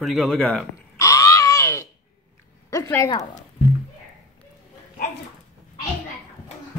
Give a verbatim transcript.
Pretty good. Look at it. Hey! Let's try that one.